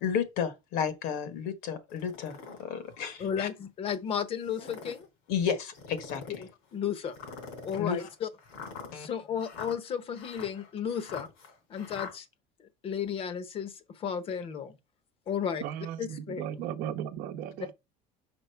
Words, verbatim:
Luther, like uh, Luther, Luther. Uh, Oh, like like Martin Luther King? yes, exactly. Okay, Luther. All right. Luther. So, so al- also for healing, Luther, and that's Lady Alice's father-in-law. All right. Let us pray. Let,